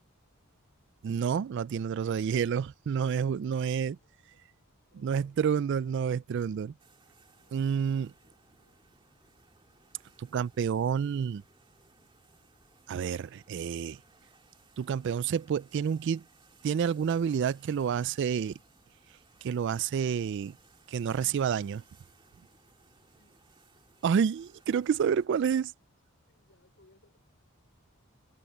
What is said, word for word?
No, no tiene trozo de hielo. No es, no es, no es Trundle, no es Trundle. Mm, tu campeón, a ver, eh, tu campeón se pue- tiene un kit, tiene alguna habilidad que lo hace, que lo hace que no reciba daño. Ay, creo que saber cuál es.